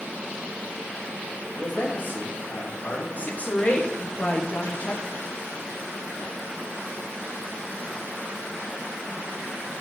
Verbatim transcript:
Was that uh, hard? Six or eight by Johnny Chuck.